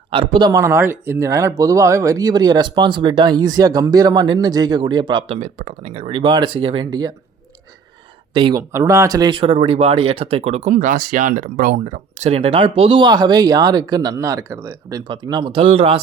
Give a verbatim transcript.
அற்புதமான நாள். இந்த நாள் பொதுவாகவே பெரிய பெரிய ரெஸ்பான்சிபிலிட்டாக ஈஸியாக கம்பீரமாக நின்று ஜெயிக்கக்கூடிய பிராப்தம் ஏற்பட்டது. நீங்கள் வழிபாடு செய்ய வேண்டிய தெய்வம் அருணாச்சலேஸ்வரர் வழிபாடு ஏற்றத்தை கொடுக்கும். ராசியா நிறம் ப்ரௌன் நிறம். சரி, இன்றைய நாள் பொதுவாகவே யாருக்கு நன்னா இருக்கிறது அப்படின்னு பார்த்தீங்கன்னா, முதல் ராசி